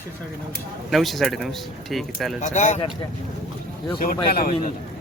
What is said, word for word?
नऊशे साडे नऊशे ठीक आहे चालेल.